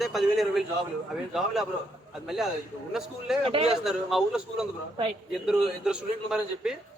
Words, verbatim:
పదివేలు ఇరవై వేలు జాబులు అవి జాబులు బ్రో అది మళ్ళీ ఉన్న స్కూల్లే చేస్తున్నారు. మా ఊర్లో స్కూల్ ఉంది బ్రో, ఇద్దరు ఇద్దరు స్టూడెంట్లు ఉన్నారని చెప్పి